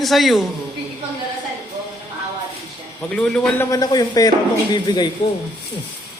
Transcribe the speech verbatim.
Sa'yo. Hindi pang darasal ko, na maawa din siya. Magluluwal naman ako yung pera mong bibigay ko.